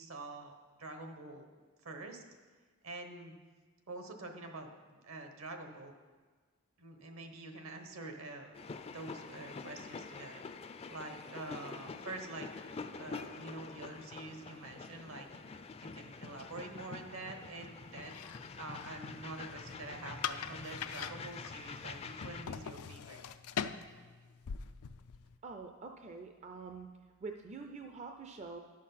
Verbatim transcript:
saw Dragon Ball first, and also talking about uh, Dragon Ball. M- Maybe you can answer uh, those uh, questions together. Like uh, first, like uh, you know the other series you mentioned, like you can elaborate more on that, and then uh, another question that I have, like from the Dragon Ball series, like which one is your favorite? Oh, okay. Um, with Yu Yu Hakusho,